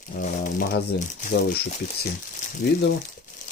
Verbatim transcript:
Магазин залишу під цим відео.